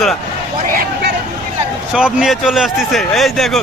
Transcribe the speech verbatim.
সব নিয়ে চলে আসতেছে। এই দেখো